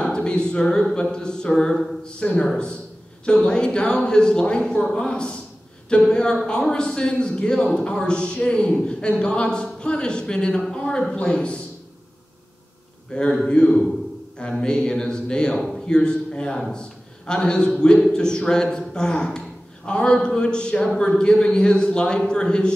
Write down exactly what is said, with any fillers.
not to be served, but to serve sinners, to lay down his life for us, to bear our sins' guilt, our shame, and God's punishment in our place, to bear you and me in his nail-pierced hands, and his whip to shreds back, our good shepherd giving his life for his